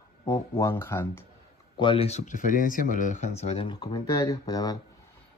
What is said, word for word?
o one hand. ¿Cuál es su preferencia? Me lo dejan saber en los comentarios para ver